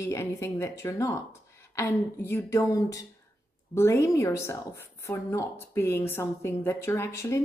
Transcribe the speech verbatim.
be anything that you're not. And you don't blame yourself for not being something that you're actually